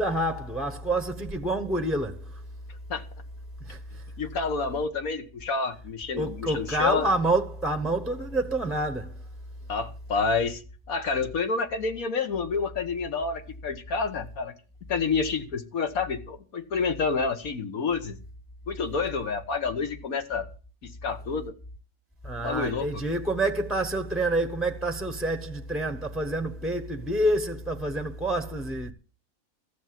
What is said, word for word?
rápido, as costas ficam igual um gorila. E o calo na mão também, ele puxava, mexendo, o, mexendo o calo, a mão, a mão toda detonada. Rapaz, ah, cara, eu tô indo na academia mesmo, eu vi uma academia da hora aqui perto de casa, cara, academia cheia de frescura, sabe? Tô, tô experimentando ela, cheia de luzes, muito doido, velho, apaga a luz e começa a piscar tudo. Ah, tá entendi. Como é que tá seu treino aí? Como é que tá seu set de treino? Tá fazendo peito e bíceps, tá fazendo costas e...